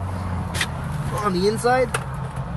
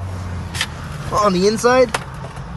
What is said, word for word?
On the inside,